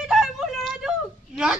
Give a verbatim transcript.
Tidak boleh aduk.